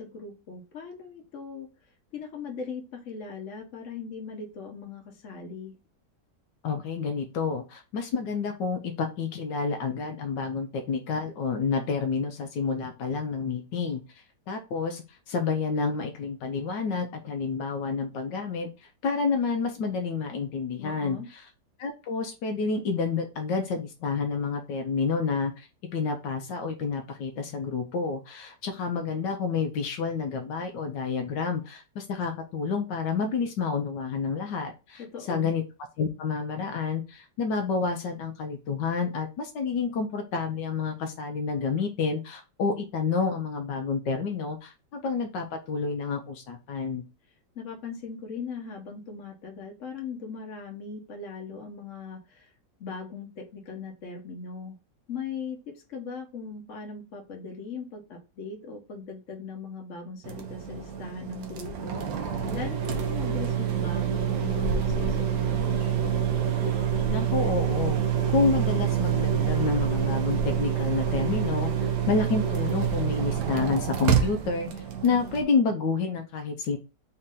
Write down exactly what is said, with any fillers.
Sa grupo, paano ito pinakamadaling ipakilala para hindi malito ang mga kasali? Okay, ganito. Mas maganda kung ipakikilala agad ang bagong technical o na termino sa simula pa lang ng meeting. Tapos, sabayan ng maikling paliwanag at halimbawa ng paggamit para naman mas madaling maintindihan. Oo. Tapos, pwede ring idagdag agad sa listahan ng mga termino na ipinapasa o ipinapakita sa grupo. Tsaka maganda kung may visual na gabay o diagram, mas nakakatulong para mabilis maunawahan ng lahat. Sa Totoo. ganito kasing pamamaraan, nababawasan ang kalituhan at mas nagiging komportable ang mga kasali na gamitin o itanong ang mga bagong termino habang nagpapatuloy ng ang usapan. Napapansin ko rin na habang tumatagal, parang dumarami palalo ang mga bagong technical na termino. May tips ka ba kung paano mapapadali yung pag-update o pagdagdag ng mga bagong salita sa listahan ng grupo? Lalo na kung mabilis magbago ang proseso ng impormasyon. Naku, oo. Kung madalas magdagdag ng mga bagong technical na termino, malaking tulong kung may listahan sa computer na pwedeng baguhin ng kahit si